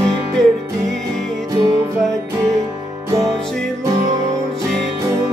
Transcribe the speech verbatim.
perdido, vaguei longe, longe.